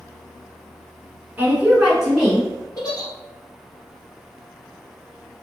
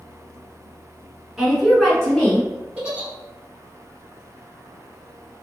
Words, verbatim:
And if you write to me,